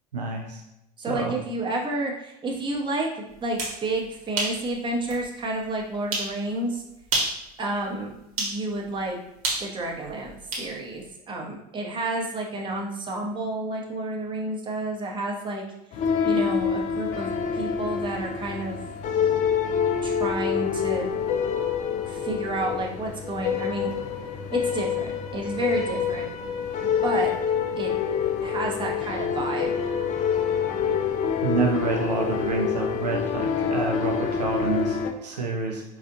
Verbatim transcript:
So, like, if you ever if you like like big fantasy adventures, kind of like Lord of the Rings, um, you would like the Dragonlance series. Um, it has like an ensemble like Lord of the Rings does. It has like, you know, a group of people that are kind of trying to figure out like what's going. I mean, it's different. It's very different, but it has that kind of vibe. Never read Lord of the Rings. I've read like uh, Robert Jordan's series.